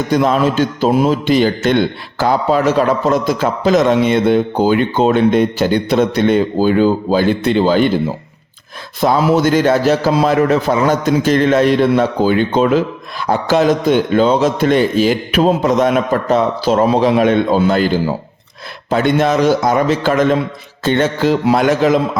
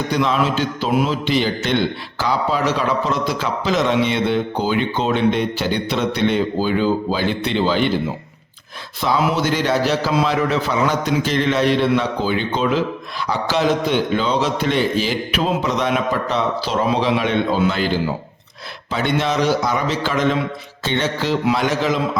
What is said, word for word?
ആയിരത്തി നാനൂറ്റി തൊണ്ണൂറ്റി എട്ടിൽ കാപ്പാട് കടപ്പുറത്ത് കപ്പലിറങ്ങിയത് കോഴിക്കോടിൻ്റെ ചരിത്രത്തിലെ ഒരു വഴിത്തിരിവായിരുന്നു. സാമൂതിരി രാജാക്കന്മാരുടെ ഭരണത്തിന് കീഴിലായിരുന്ന കോഴിക്കോട് അക്കാലത്ത് ലോകത്തിലെ ഏറ്റവും പ്രധാനപ്പെട്ട തുറമുഖങ്ങളിൽ ഒന്നായിരുന്നു. പടിഞ്ഞാറ് അറബിക്കടലും കിഴക്ക് മലകളും